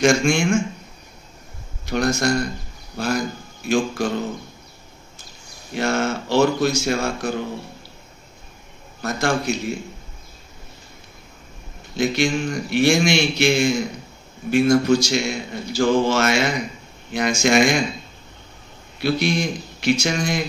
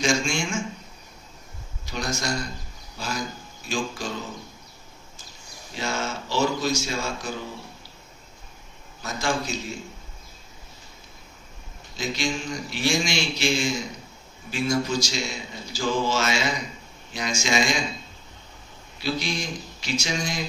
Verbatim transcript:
करनी है ना, थोड़ा सा वहाँ योग करो या और कोई सेवा करो माताओं के लिए, लेकिन ये नहीं कि बिना पूछे जो वो आया है यहाँ से आया, क्योंकि किचन है